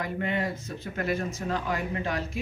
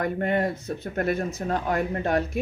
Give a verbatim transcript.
oil में सबसे पहले जो है ना ऑयल में डाल के